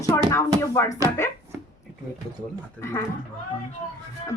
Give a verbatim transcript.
Screenshot নাও নিয়ে হোয়াটসঅ্যাপে। হ্যাঁ